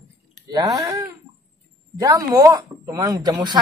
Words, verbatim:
Ya, jamu, cuman jamu